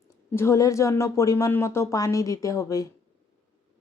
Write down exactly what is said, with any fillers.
ঝোলের জন্য পরিমাণ মতো পানি দিতে হবে।